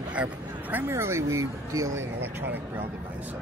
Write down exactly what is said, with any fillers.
Our, primarily, we deal in electronic braille devices.